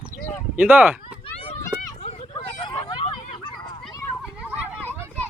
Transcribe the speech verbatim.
ఇందా